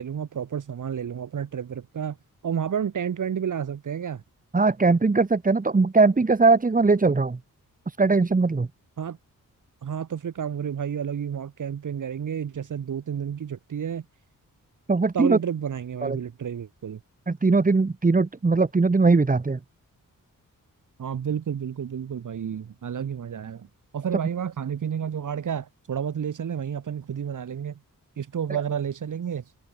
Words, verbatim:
ले लूंगा, प्रॉपर सामान ले लूंगा अपना ट्रिप व्रिप का। और वहां पे हम टेंट वेंट भी ला सकते हैं क्या? हाँ कैंपिंग कर सकते हैं ना, तो कैंपिंग का सारा चीज मैं ले चल रहा हूँ, उसका टेंशन मत लो। हाँ। हाँ तो फिर काम करें भाई, अलग ही वहाँ कैंपिंग करेंगे, जैसे दो तीन दिन की छुट्टी है, तो फिर तगड़ी तीनों ट्रिप बनाएंगे भाई, बिल्कुल बिल्कुल। फिर तीनों दिन तीनों मतलब तीनों दिन वहीं बिताते हैं। हाँ बिल्कुल बिल्कुल बिल्कुल भाई, अलग ही मजा आएगा। और फिर अच्छा। भाई वहाँ खाने पीने का जुगाड़ क्या, थोड़ा बहुत ले चलें, वहीं अपन खुद ही बना लेंगे, स्टोव वगैरह ले चलेंगे।